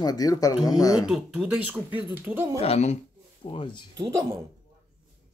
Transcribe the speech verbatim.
Madeiro, paralama... Tudo, tudo é esculpido, tudo à mão. Ah, não pode. Tudo à mão.